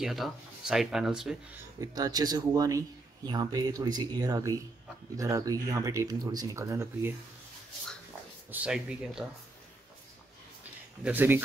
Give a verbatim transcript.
किया था side panels पे, इतना अच्छे से हुआ नहीं। यहाँ पे थोड़ी सी एयर आ गई, इधर आ गई, यहाँ पे टेपिंग थोड़ी सी निकलने लग गई है। उस साइड भी किया था, इधर से भी